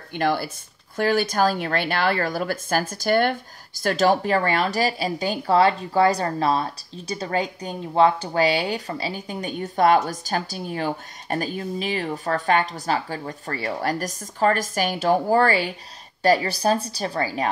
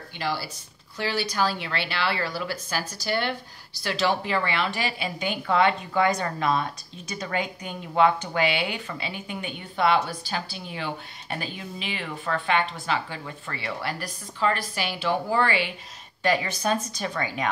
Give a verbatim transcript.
you know, it's clearly telling you right now you're a little bit sensitive, so don't be around it. And thank God you guys are not. You did the right thing. You walked away from anything that you thought was tempting you and that you knew for a fact was not good with for you. And this is, card is saying, don't worry that you're sensitive right now.